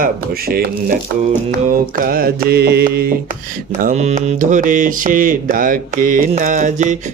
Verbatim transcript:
বসে না কোনো কাজে, নাম ধরে সে ডাকে না যে